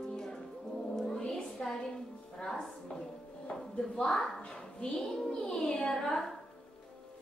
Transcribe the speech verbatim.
Меркурий ставим просвет. Два Венера.